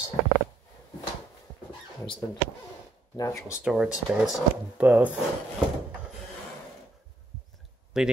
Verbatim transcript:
There's the natural storage space on both.